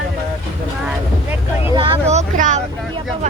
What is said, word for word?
ਦੇਖੋ ਜੀ ਲਾ ਬਹੁਤ ਖਰਾਬ